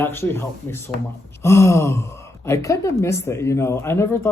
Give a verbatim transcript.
actually helped me so much. Oh, I kind of missed it, you know. I never thought